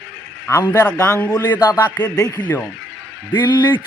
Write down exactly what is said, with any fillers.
আমাদের গাঙ্গুলি দাদাকে দেখল দিল্লি